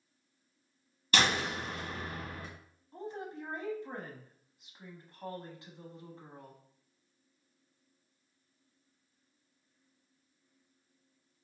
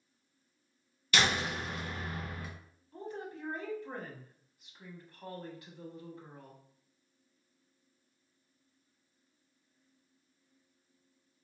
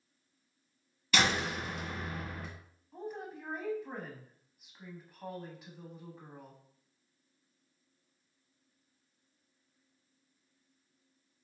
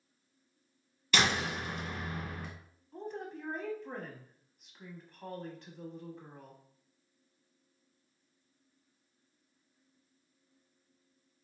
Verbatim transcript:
"Hold up your apron!" screamed Polly to the little girl.